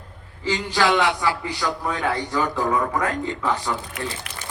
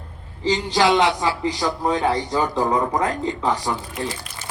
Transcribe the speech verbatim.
ইনশাআল্লাহ ছাব্বিশত মই ৰাইজৰ দলৰ পৰাই নিৰ্বাচন খেলে।